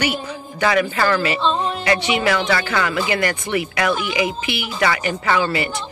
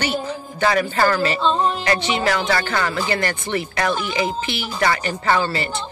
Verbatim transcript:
leap dot empowerment at gmail dot com. Again, that's leap, L E A P dot empowerment